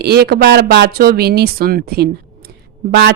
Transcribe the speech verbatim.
एक बार बाचो भी नी सुनथीन।